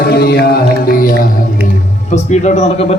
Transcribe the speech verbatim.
ഇപ്പൊ സ്പീഡായിട്ട് നടക്കാൻ പറ്റും.